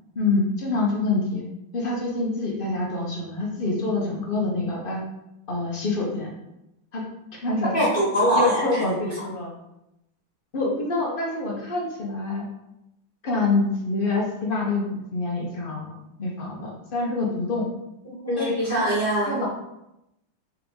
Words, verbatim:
嗯，经常出问题，所以他最近自己在家装修呢，他自己做了整个的那个办呃，洗手间，他看着太多一个了呀，厕所太多了。自己做了。我不知道，但是我看起来感觉起码得有几年以上了，那房子，虽然是个独栋，十年以上了呀。对了。